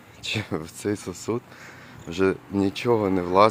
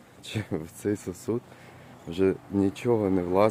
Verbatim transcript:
чи в цей сосуд вже нічого не влазить.